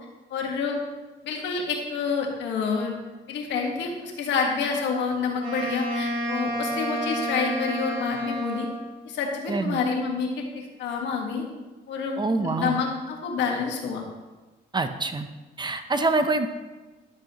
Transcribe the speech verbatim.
और बिल्कुल एक अ, मेरी फ्रेंड थी, उसके साथ भी ऐसा हुआ, नमक बढ़ गया। तो उसने वो चीज़ ट्राई करी और बाद में बोली कि सच में हुँ, हुँ। तुम्हारी मम्मी की ट्रिक काम आ गई और ओह वाओ! नमक ना वो बैलेंस हुआ। अच्छा। अच्छा मेरे को एक